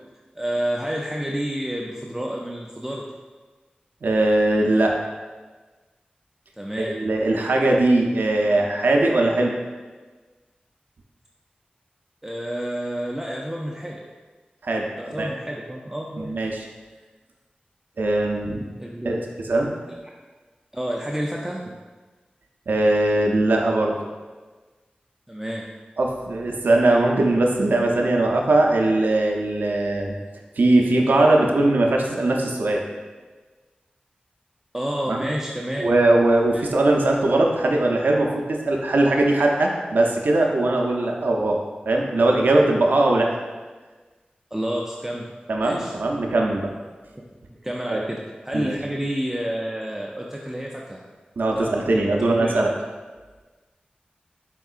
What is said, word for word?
آه، هل الحاجة دي من الخضراء من الخضار؟ آه لا. تمام. ال- الحاجة دي آه حادق ولا حلو؟ آه، لا يعتبر من الحادق. حادق يعتبر من تمام. الحادق اه اه. ماشي. آم، ال- اسأل. الح- اه الحاجة دي فاكهة؟ آه لا برضه. تمام. أف- استنى، ممكن بس لعبة ثانية نوقفها. ال ال في في قاعدة بتقول إن ما ينفعش تسأل نفس السؤال. اه تمام. ماشي تمام. و- و- وفي سؤال أنا سألته غلط، حادق ولا حلو، المفروض تسأل هل الحاجة دي حادقة بس كده، وأنا أقول لا أو أه. فاهم؟ لو الإجابة تبقى أه أو لا. خلاص كمل. تمام ماشي. تمام، نكمل بقى. نكمل على كده. هل ماشي. الحاجة دي آه، قلت لك اللي هي فاكهة؟ لو أنت ولا سألتني هتقول أنا أسألك.